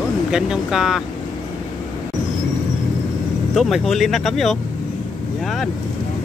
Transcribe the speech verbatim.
Ganyang ka. Ito, may huli na kami oh. Yan.